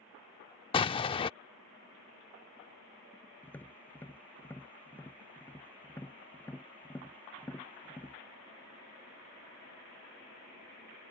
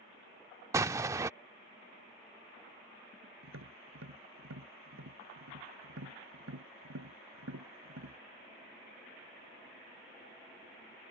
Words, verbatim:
(no speech)